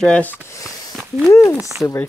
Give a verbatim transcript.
dress. Woo, super